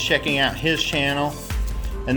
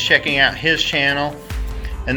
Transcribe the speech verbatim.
checking out his channel.